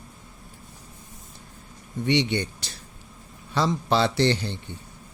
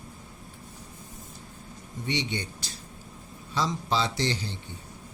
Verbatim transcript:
we get, हम पाते हैं कि